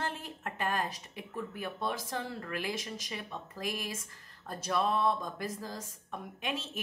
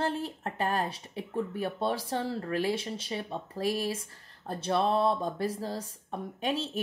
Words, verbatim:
attached. It could be a person, relationship, a place, a job, a business, um, any